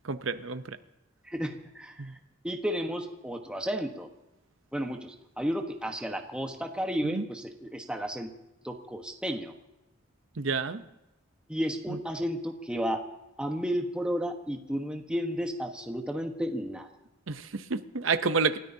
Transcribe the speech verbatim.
Comprendo, comprendo. Y tenemos otro acento. Bueno, muchos. Hay uno que hacia la costa Caribe, pues está el acento costeño. Ya. Y es un acento que va a mil por hora y tú no entiendes absolutamente nada. Ay, como lo que,